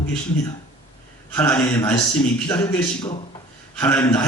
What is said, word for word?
계십니다. 하나님의 말씀이 기다리고 계시고 하나님 나의